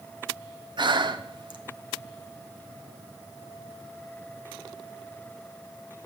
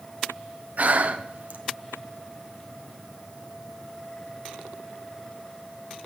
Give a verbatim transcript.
(no speech)